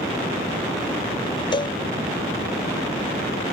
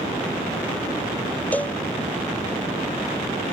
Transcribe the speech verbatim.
(no speech)